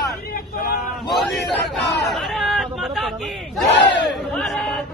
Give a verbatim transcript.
मोदी सरकार, भारत माता की जय।